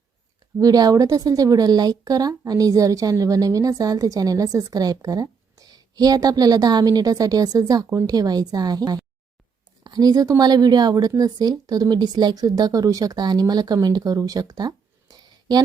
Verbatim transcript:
Video आवडत असेल तर व्हिडिओला लाईक करा आणि जर चॅनलवर नवीन असाल तर चॅनलला सबस्क्राइब करा। हे आता आपल्याला दहा मिनिटासाठी असं झाकून ठेवायचं आहे। आणि जर तुम्हाला व्हिडिओ आवडत नसेल तर तुम्ही डिसलाईक सुद्धा करू शकता आणि मला कमेंट करू शकता।